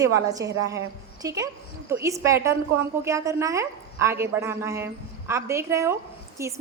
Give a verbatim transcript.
ये वाला चेहरा है, ठीक है। तो इस पैटर्न को हमको क्या करना है, आगे बढ़ाना है। आप देख रहे हो कि इसमें